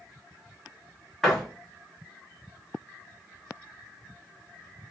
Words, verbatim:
(no speech)